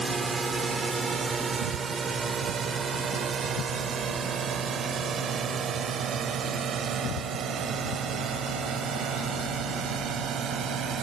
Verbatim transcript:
(no speech)